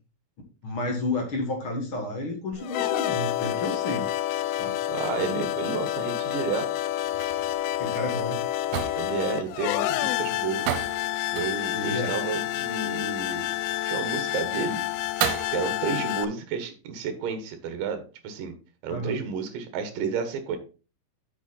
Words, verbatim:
Mas o, aquele vocalista lá, ele continua fazendo, pelo que eu sei. Tá? Ah, ele foi nossa gente direto. Aquele cara é bom. Ele é, ele tem umas músicas boas. Eu gostava de... Tinha uma música dele, que eram três músicas em sequência, tá ligado? Tipo assim, eram uhum. três músicas, as três eram sequência.